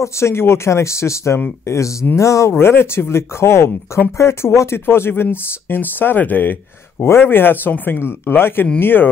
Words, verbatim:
Port-Sengi volcanic system is now relatively calm compared to what it was even in Saturday, where we had something like a near